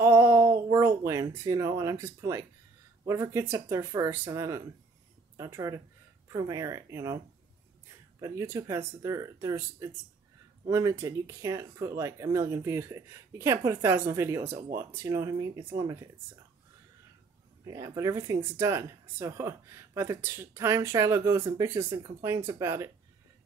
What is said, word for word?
all whirlwind, you know, and I'm just like, whatever gets up there first, and then I'll try to premiere it, you know. But YouTube has, there, there's, it's limited. You can't put like a million views. You can't put a thousand videos at once, you know what I mean? It's limited, so. Yeah, but everything's done. So by the t time Shiloh goes and bitches and complains about it,